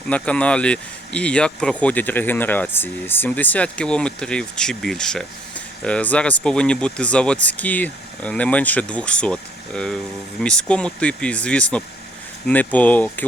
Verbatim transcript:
на каналі і як проходять регенерації. сімдесят кілометрів чи більше. Зараз повинні бути заводські, не менше двохсот. В міському типі, звісно, не по кілометрах.